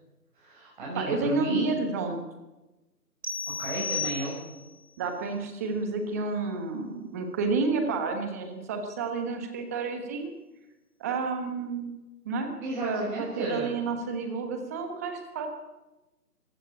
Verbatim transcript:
A Pá, eu minha tenho um dormir dinheirozão. ok, também eu. Dá para investirmos aqui um, um bocadinho. Epá, imagina, a gente só precisa ali de um escritóriozinho, ahm, não é? Para, para Exatamente. ter ali a nossa divulgação, o resto faz.